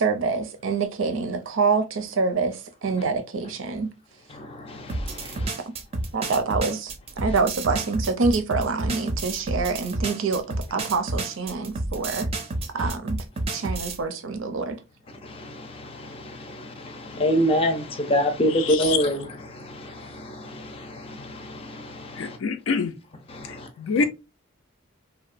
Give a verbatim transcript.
service, indicating the call to service and dedication. So I thought that was I thought that was a blessing. So thank you for allowing me to share, and thank you, Apostle Shannon, for um, sharing those words from the Lord. Amen. To God be the glory.